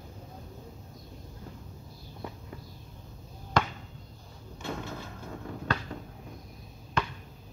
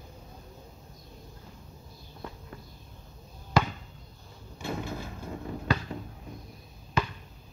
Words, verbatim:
(no speech)